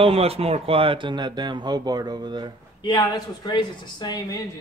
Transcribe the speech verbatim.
So much more quiet than that damn Hobart over there. Yeah, that's what's crazy. It's the same engine.